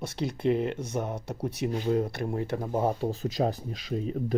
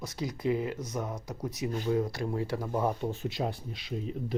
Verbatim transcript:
Оскільки за таку ціну ви отримуєте набагато сучасніший